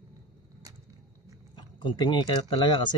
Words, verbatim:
Kunting hika talaga kasi